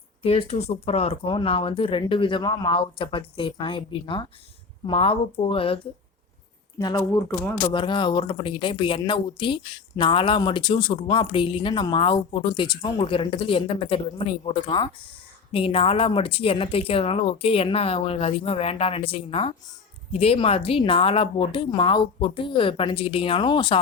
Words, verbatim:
டேஸ்ட்டும் சூப்பராக இருக்கும். நான் வந்து ரெண்டு விதமாக மாவு சப்பாத்தி தேய்ப்பேன். எப்படின்னா மாவு போ அதாவது நல்லா ஊருட்டுவோம். இப்போ பாருங்க உருண்டை பண்ணிக்கிட்டேன். இப்போ எண்ணெய் ஊற்றி நாலாக மடிச்சும் சுடுவோம். அப்படி இல்லைன்னா நான் மாவு போட்டும் தேய்ச்சிப்போம். உங்களுக்கு ரெண்டுத்தில் எந்த மெத்தட் வேணுமோ நீங்கள் போட்டுக்கலாம். நீங்கள் நாலாக மடித்து எண்ணெய் தேய்க்கிறதுனால ஓகே, எண்ணெய் உங்களுக்கு அதிகமாக வேண்டாம்னு நினச்சிங்கன்னா இதே மாதிரி நாலாக போட்டு மாவு போட்டு பணிஞ்சிக்கிட்டிங்கனாலும் சா